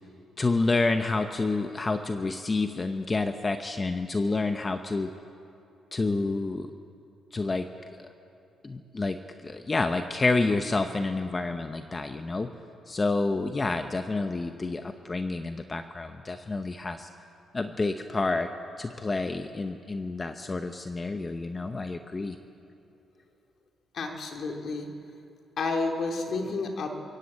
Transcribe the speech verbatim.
to learn how to how to receive and get affection, and to learn how to to to like like uh, yeah, like carry yourself in an environment like that, you know. So yeah, definitely the upbringing and the background definitely has a big part to play in in that sort of scenario, you know. I agree. Absolutely. I was thinking